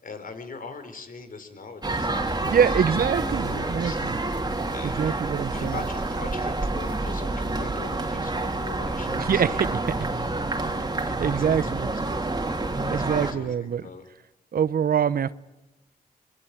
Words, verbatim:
And I mean, you're already seeing this nowadays. Yeah, exactly. Yeah. Exactly what I'm saying. Imagine, imagine a drone is a drone. Yeah, yeah. Exactly. Exactly, man. But overall, man,